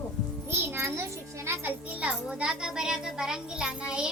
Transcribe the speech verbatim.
ರೀ ನಾನು ಶಿಕ್ಷಣ ಕಲ್ತಿಲ್ಲ, ಓದಾಕ ಬರ್ಯಾಕ ಬರಂಗಿಲ್ಲ, ನಾ